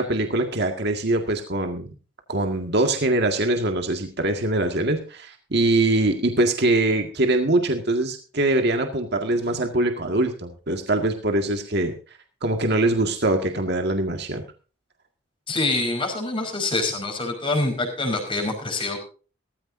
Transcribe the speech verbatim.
película que ha crecido pues con, con dos generaciones o no sé si tres generaciones y, y pues que quieren mucho, entonces que deberían apuntarles más al público adulto. Entonces tal vez por eso es que como que no les gustó que cambiaran la animación. Sí, más o menos es eso, ¿no? Sobre todo el impacto en lo que hemos crecido